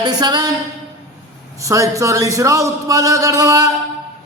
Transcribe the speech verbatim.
seven शहे चल्लिस उत्पादक कर दवा